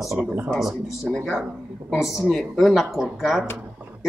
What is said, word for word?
de France et du Sénégal ont signé un accord cadre